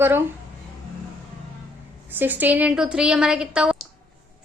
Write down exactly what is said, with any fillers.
करो। Sixteen into three हमारा कितना हुआ,